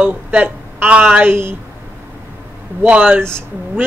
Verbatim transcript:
that I was